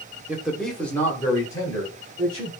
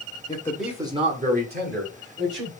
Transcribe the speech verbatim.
If the beef is not very tender, then chew